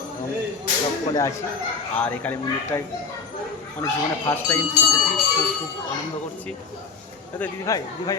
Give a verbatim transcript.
চক্করে আছি। আর এই কালী মন্দিরটায় মানে জীবনে ফার্স্ট টাইম এসেছি, খুব খুব আনন্দ করছি। দাদা দিদি ভাই দিদি ভাই